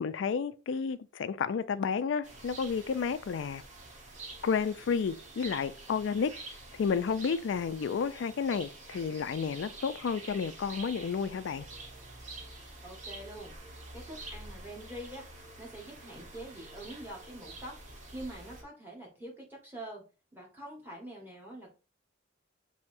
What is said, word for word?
Mình thấy cái sản phẩm người ta bán á, nó có ghi cái mác là grain free với lại organic, thì mình hông biết là giữa hai cái này thì loại nào nó tốt hơn cho mèo con mới nhận nuôi hả bạn? OK luôn. Cái thức ăn mà grain free á, nó sẽ giúp hạn chế dị ứng do cái ngũ cốc, nhưng mà nó có thể là thiếu cái chất xơ và không phải mèo nào á là